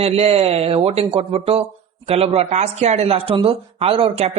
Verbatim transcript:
ಅಲ್ಲೇ ವೋಟಿಂಗ್ ಕೊಟ್ಬಿಟ್ಟು ಕೆಲವೊಬ್ರು ಟಾಸ್ಕ್ ಆಡಿಲ್ಲ ಅಷ್ಟೊಂದು, ಆದ್ರೂ ಅವ್ರು ಕ್ಯಾಪ್ಟನ್